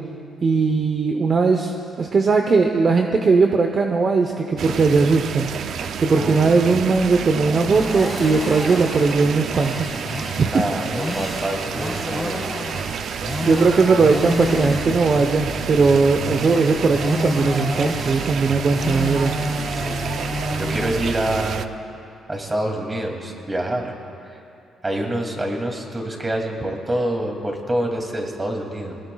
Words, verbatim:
Y una vez, es que sabe que la gente que vive por acá no va a decir que porque allá asustan, que porque una vez un man se tomó una foto y detrás de la apareció un espanto. Yo creo que eso lo echan para que la gente no vaya, pero eso, ese corazón también es un tanto, también aguanta una hora. Yo quiero ir a, a Estados Unidos, viajar. Hay unos, hay unos tours que hacen por todo, por todo el este de Estados Unidos.